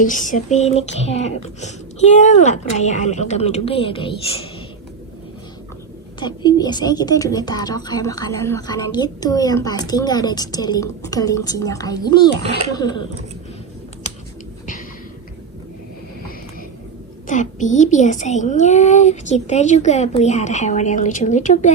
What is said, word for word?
Guys, tapi ini kayak ya nggak perayaan agama juga ya guys. Tapi biasanya kita juga taruh kayak makanan-makanan gitu yang pasti nggak ada cicilin kelincinya kayak gini ya. Tapi biasanya kita juga pelihara hewan yang lucu-lucu guys.